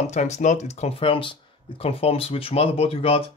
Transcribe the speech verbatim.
sometimes not. It confirms it conforms which motherboard you got.